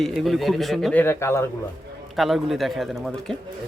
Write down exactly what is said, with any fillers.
এগুলি খুবই সুন্দর। এটা কালারগুলো কালারগুলি দেখায় দেন আমাদেরকে।